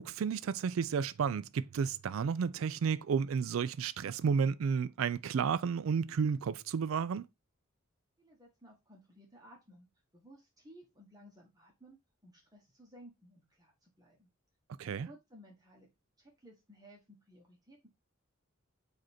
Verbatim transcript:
Finde ich tatsächlich sehr spannend. Gibt es da noch eine Technik, um in solchen Stressmomenten einen klaren und kühlen Kopf zu bewahren? Viele setzen auf kontrollierte Atmung, bewusst tief und langsam atmen, um Stress zu senken und klar zu bleiben. Okay. Kurze mentale Checklisten helfen, Prioritäten.